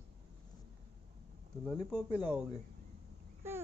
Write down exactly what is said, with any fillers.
तो लॉलीपॉप ही लाओगे?